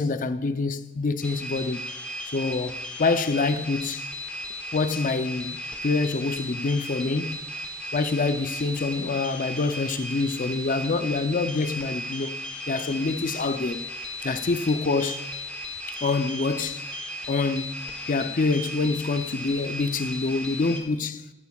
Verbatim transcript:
that I'm dating dating body. So why should I put what my parents supposed to be doing for me? Why should I be saying some uh, my boyfriend should do it for me? We have not we are not get married, you know. There are some ladies out there that still focus on what on their parents when it comes to the dating. You know, they don't put